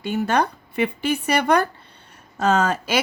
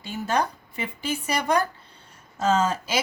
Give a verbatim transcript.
in the fifty-seven uh,